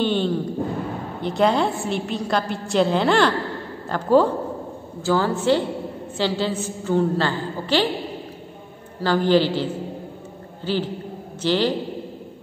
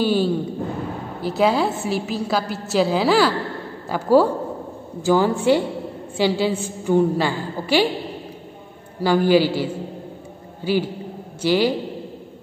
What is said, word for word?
ये क्या है? स्लीपिंग का पिक्चर है ना। आपको जॉन से सेंटेंस ढूंढना है। Okay, now here it is, read J